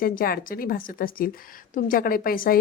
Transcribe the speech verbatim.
त्यांच्या अडचणी भासत असतील, तुमच्याकडे पैसा